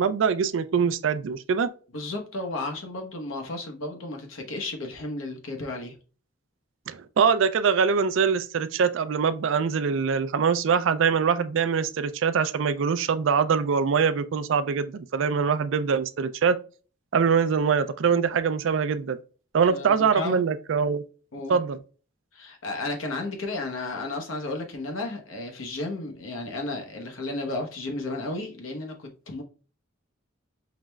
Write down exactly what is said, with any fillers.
مبدأ جسمي يكون مستعد مش كده؟ بالضبط آه، وعشان برضه المفاصل برضه ما تتفكِكش بالحمل الكبير عليها. آه، ده كده غالبًا زي الاسترتشات قبل ما أبدأ أنزل ال الحمام السباحة، دايمًا الواحد بيعمل استرتشات عشان ما ييجيلوش شد عضل جوّه المَيّة بيكون صعب جدًا، فدايمًا الواحد بيبدأ باسترتشات قبل ما ينزل المَيّة، تقريبًا دي حاجة مشابهة جدًا. طب أنا كنت آآ عايز أعرف بتعرف منّك أهو قُل. اتفضل. أ أنا كان عندي كده يعني أنا أنا أصلًا عايز أقول لك إن أنا آآ في الgym يعني أنا اللي خلّاني بقى رُحت الgym زمان أوي، لإن أنا كنت م